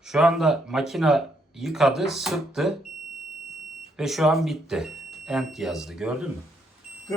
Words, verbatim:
Şu anda makine yıkadı, sıktı ve şu an bitti. End yazdı. Gördün mü?